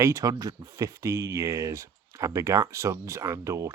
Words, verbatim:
eight hundred fifteen years, and begat sons and daughters.